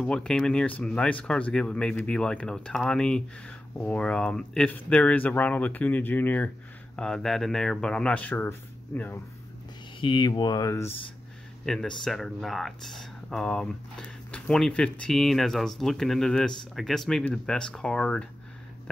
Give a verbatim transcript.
what came in here, some nice cards to get would maybe be like an Ohtani, or um, if there is a Ronald Acuna Junior, uh, that in there, but I'm not sure if, you know, he was in this set or not. Um, twenty fifteen, as I was looking into this, I guess maybe the best card